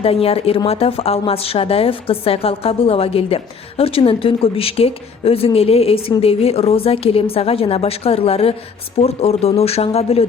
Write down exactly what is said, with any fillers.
Данияр Ирматов, Алмаз Шадаев Кызсайкал кабылова келди. Ырчынын Төнкө Бишкек, өзүң эле эсиңдеби Роза Келемсага жана башка ырлары спорт ордону шаңга бөлөдү.